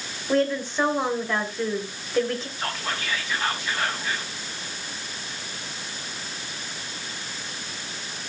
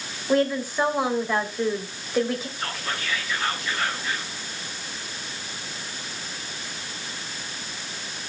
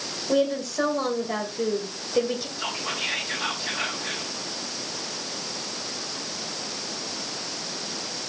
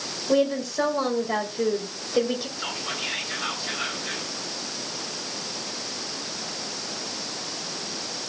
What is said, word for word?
We had been so long without food that we kept...